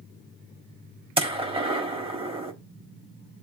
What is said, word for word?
(no speech)